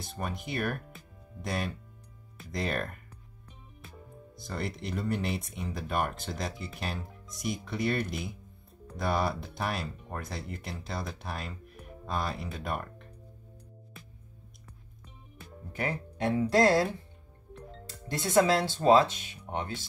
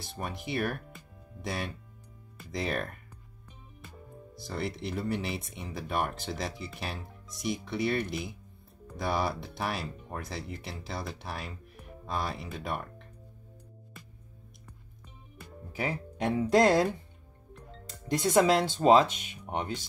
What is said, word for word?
this one here, then there. So it illuminates in the dark so that you can see clearly the, the time, or that you can tell the time uh, in the dark. Okay, and then this is a men's watch, obviously.